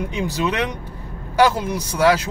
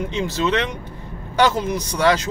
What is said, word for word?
im Süden, auch um Slash